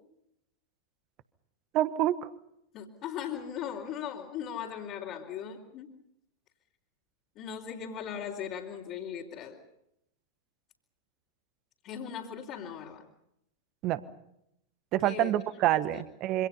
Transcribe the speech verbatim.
Tampoco. Ay, no, no, no va a terminar rápido. No sé qué palabra será con tres letras. ¿Es una fruta? No, ¿verdad? No. Te ¿Qué faltan dos es? vocales. Eh,